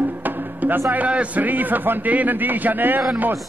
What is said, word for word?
Das einer ist Riefe von denen, die ich ernähren muss.